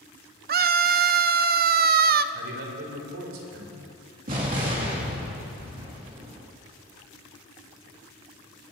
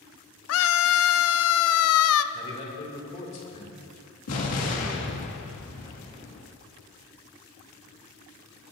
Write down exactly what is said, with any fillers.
Have you had good reports of him?